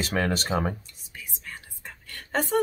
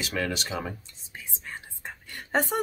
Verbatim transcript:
Spaceman is coming. Spaceman is coming. That sounds